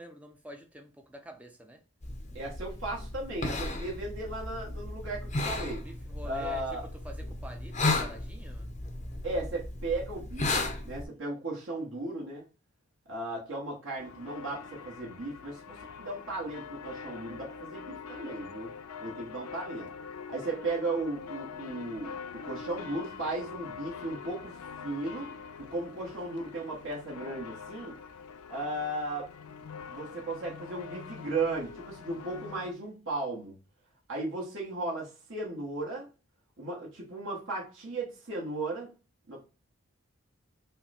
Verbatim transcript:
lembro, não me foge o termo um pouco da cabeça, né? Essa eu faço também, mas eu queria vender lá na, no lugar que eu te falei. Bife rolê, ah, tipo, tu fazer com palito, saladinho? É, você pega o bife, né? Você pega um colchão duro, né? Ah, que é uma carne que não dá pra você fazer bife, mas se você der um talento no colchão duro, dá pra fazer bife também, viu? Ele tem que dar um talento. Aí você pega o, o, o, o colchão duro, faz um bife um pouco fino, e como o colchão duro tem uma peça grande assim, ah, você consegue fazer um bife grande, tipo assim, um pouco mais de um palmo. Aí você enrola cenoura, uma, tipo uma fatia de cenoura, no,